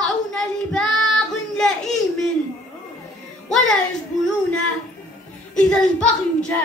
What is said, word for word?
يضعون لباغ لئيم ولا يجبنون إذا البغي جاء.